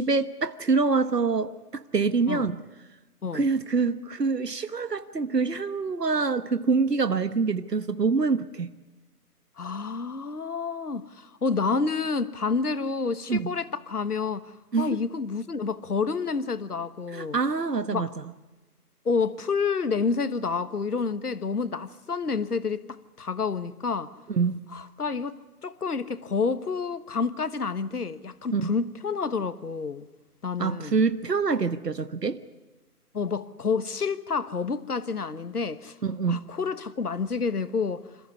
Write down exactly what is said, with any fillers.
집에 딱 들어와서 딱 어. 내리면 어. 그냥 그 그 시골 같은 그 향과 그 공기가 맑은 게 느껴져서 너무 행복해. 아. 어 나는 반대로 음. 시골에 딱 가면 '아 이거 무슨' 막 거름 냄새도 나고 아 맞아, 막 맞아. 어 풀 냄새도 나고 이러는데 너무 낯선 냄새들이 딱 다가오니까 음. 아 나 이거 쪼끔 이렇게 거부감까진 아닌데 약간 음. 불편하더라고 아 나는. 불편하게 느껴져 그게? 어 막 거 싫다 거부까지는 아닌데 아 음음. 코를 자꾸 만지게 되고